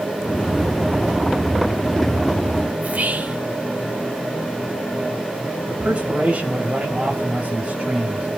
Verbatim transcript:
Perspiration was running off from us in streams.